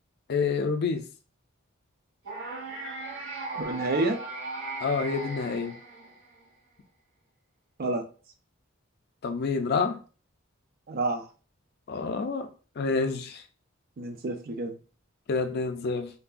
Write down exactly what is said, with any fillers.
آه، أوربيز. والنهاية. اه، هي دي النهائية. غلط. طب مين راح؟ راح. اه، ماشي. اتنين صفر كده. كده اتنين صفر.